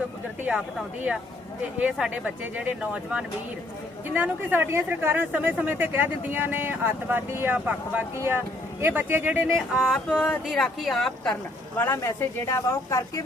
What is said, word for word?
ਕੁਦਰਤੀ ਆਫਤ ਆਉਂਦੀ ਆ ਤੇ ਇਹ ਸਾਡੇ ਬੱਚੇ ਜਿਹੜੇ ਨੌਜਵਾਨ ਵੀਰ ਜਿਨ੍ਹਾਂ ਨੂੰ ਕਿ ਸਾਡੀਆਂ ਸਰਕਾਰਾਂ ਸਮੇਂ-ਸਮੇਂ ਤੇ ਕਹਿ ਦਿੰਦੀਆਂ ਨੇ ਅੱਤਵਾਦੀ ਆ, ਪੱਖਵਾਦੀ ਆ, ਇਹ ਬੱਚੇ ਜਿਹੜੇ ਨੇ ਆਪ ਦੀ ਰਾਖੀ ਆਪ ਕਰਨ ਵਾਲਾ ਮੈਸੇਜ ਜਿਹੜਾ ਵਾ ਉਹ ਕਰਕੇ